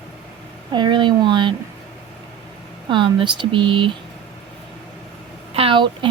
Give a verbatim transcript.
I really want um, this to be out